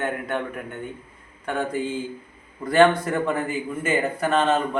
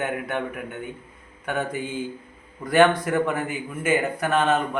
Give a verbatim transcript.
Iron tablet అండి అది. తర్వాత ఈ హృదయం సిరప్ అనేది గుండె రక్తనాళాలు